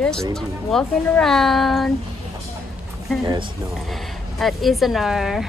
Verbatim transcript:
Just Crazy. walking around. Yes, no. At Izanar.